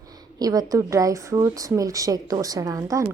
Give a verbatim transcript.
ಇವತ್ತು dry fruits milk shake ತೋರಿಸೋಣ ಅಂತ